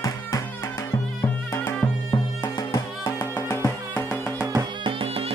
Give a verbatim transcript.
(no speech)